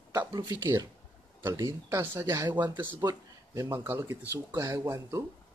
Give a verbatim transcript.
Tak perlu fikir. Terlintas saja haiwan tersebut. Memang kalau kita suka haiwan tu,